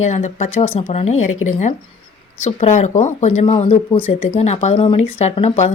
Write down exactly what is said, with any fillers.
அந்த பச்சை வாசனை போனோடனே இறக்கிடுங்க. சூப்பராக இருக்கும். கொஞ்சமாக வந்து உப்பும் சேர்த்துக்க. நான் பதினோரு மணிக்கு ஸ்டார்ட் பண்ணேன்.